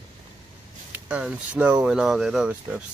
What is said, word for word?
and snow and all that other stuff.